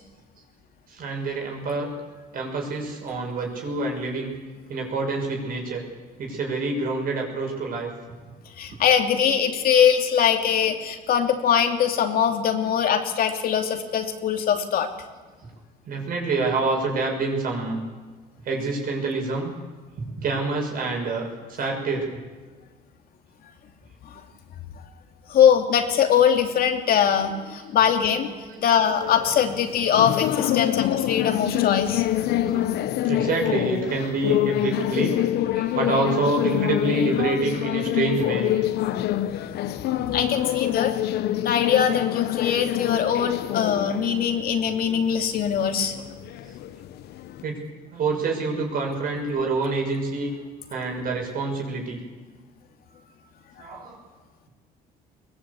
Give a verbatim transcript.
and their empa- emphasis on virtue and living in accordance with nature. It's a very grounded approach to life. I agree, it feels like a counterpoint to some of the more abstract philosophical schools of thought. Definitely, I have also dabbed in some existentialism, Camus and uh, Sartre. Oh, that's a whole different uh, ball game. The absurdity of existence and the freedom of choice. Exactly, it can be a bit bleak, but also incredibly liberating in a strange way. I can see that. The idea that you create your own uh, meaning in a meaningless universe. It forces you to confront your own agency and the responsibility.